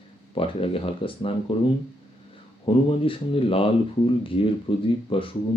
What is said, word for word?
পাঠের আগে হালকা স্নান করুন। হনুমানজির সামনে লাল ফুল, ঘিয়ের প্রদীপ বা সুগন্ধি